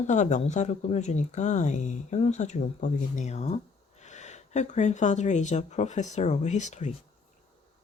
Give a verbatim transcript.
형용사가 명사를 꾸며주니까 이 형용사적 용법이겠네요. Her grandfather is a professor of history.